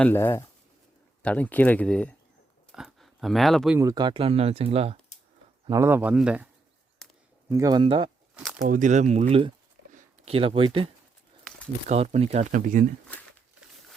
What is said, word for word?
இல்லை தடம் கீழே இருக்குது. நான் மேலே போய் உங்களுக்கு காட்டலான்னு நினச்சிங்களா, அதனால தான் வந்தேன். இங்கே வந்தால் பகுதியில் முள் கீழே போயிட்டு கவர் பண்ணி காட்டுறேன் அப்படிங்குன்னு.